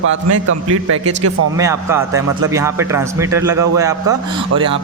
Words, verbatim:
बाद में complete package के फॉर्म में आपका आता है। मतलब यहाँ पे ट्रांसमीटर लगा हुआ है आपका और यहाँ